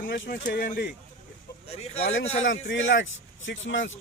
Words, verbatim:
Investment చేయండి. వాలేకుం సలాం. Three lakhs six months